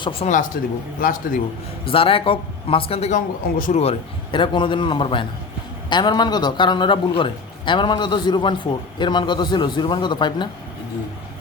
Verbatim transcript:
সবসময় লাস্টে দিব লাস্টে দিব যারা একক মাঝখান থেকে অঙ্ক অঙ্ক শুরু করে এরা কোনোদিনও নাম্বার পায় না। এম এর মান কত? কারণ ওরা ভুল করে। এম এর মান কত? Zero point four. এর মান কত ছিল? জিরো পয়েন্ট কত ফাইভ না?